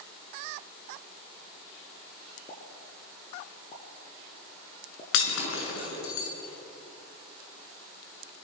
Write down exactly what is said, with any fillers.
(no speech)